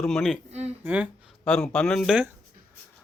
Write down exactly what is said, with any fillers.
ஒரு மணி பாருங்க, பன்னெண்டு